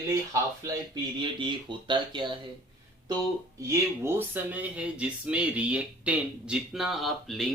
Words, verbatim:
Half life period ये होता क्या है? तो ये वो समय है जिसमें रिएक्टेंट जितना आप लेंगे